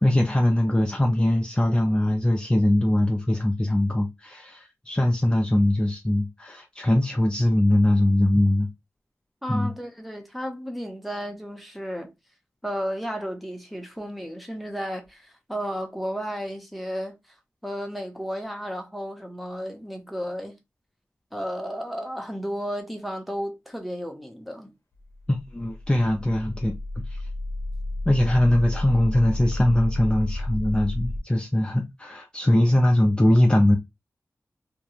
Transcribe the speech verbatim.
而且他的那个唱片销量啊、热切程度啊都非常非常高，算是那种就是全球知名的那种人物了。啊，嗯对对对，他不仅在就是呃亚洲地区出名，甚至在呃国外一些呃美国呀，然后什么那个呃很多地方都特别有名的。嗯，对呀对呀对，而且他的那个唱功真的是相当相当强的那种，就是很属于是那种独一档的。